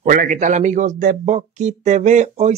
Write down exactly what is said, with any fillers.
Hola, ¿qué tal amigos de Boki T V? Hoy